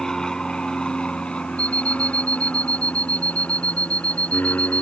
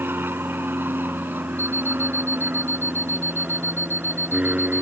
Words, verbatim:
(no speech)